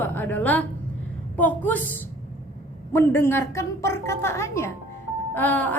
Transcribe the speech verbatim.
adalah fokus mendengarkan perkataannya. Uh,